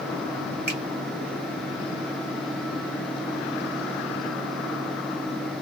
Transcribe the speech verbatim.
(no speech)